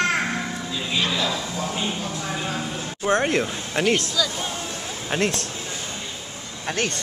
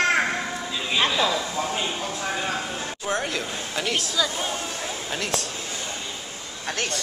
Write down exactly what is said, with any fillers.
Where are you? Anise. Look. Anise. Anise.